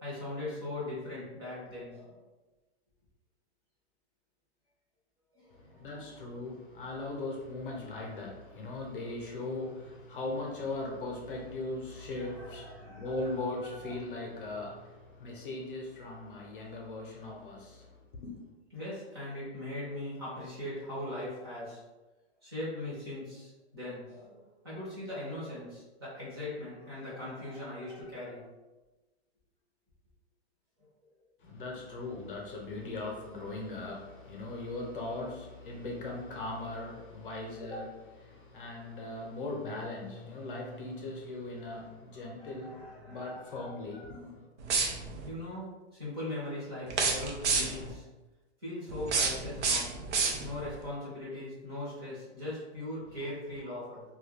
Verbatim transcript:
I sounded so different back then. That's true. I love those moments like that. You know, they show how much our perspectives shifts. Old words feel like uh, messages from a younger version of us. Yes, and it made me appreciate how life has shaped me since then. I could see the innocence, the excitement, and the confusion I used to carry. That's true. That's the beauty of growing up. You know, your thoughts it become calmer, wiser, and uh, more balanced. You know, life teaches you in a gentle but firmly. You know, simple memories like childhood evenings feel so priceless now. No responsibilities, no stress, just pure carefree laughter.